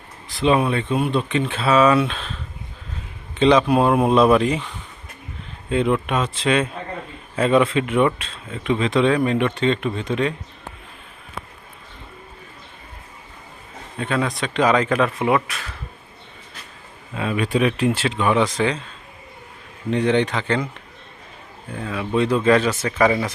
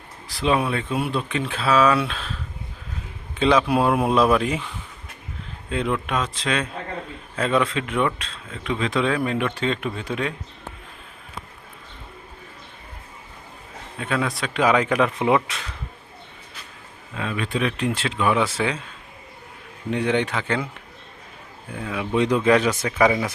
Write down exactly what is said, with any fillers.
আসসালামু আলাইকুম। দক্ষিণ খান ক্লাব মোড় মোল্লাবাড়ি, এই রোডটা হচ্ছে এগারো ফিট রোড, একটু ভেতরে, মেন রোড থেকে একটু ভেতরে। এখানে হচ্ছে একটি আড়াই কাটার প্লট, ভেতরে টিন শেড ঘর আছে, নিজেরাই থাকেন, বৈধ গ্যাস আছে, কারেন্ট আছে।